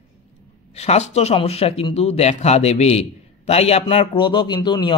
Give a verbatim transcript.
স্বাস্থ্য সমস্যা কিন্তু দেখা দেবে। তাই আপনার ক্রোধও কিন্তু